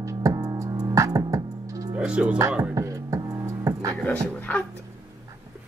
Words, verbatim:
That shit was hard right there. Nigga, that shit was hot.